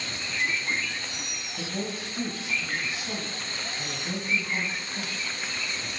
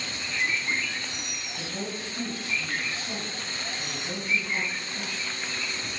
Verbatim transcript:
The voltage reached the stop. The